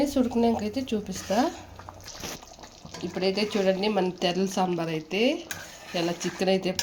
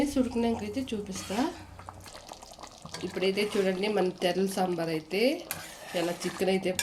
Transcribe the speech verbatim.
ఉడికినాకైతే చూపిస్తా. ఇప్పుడైతే చూడండి మన తెరల సాంబార్ అయితే ఎలా చికెన్ అయితే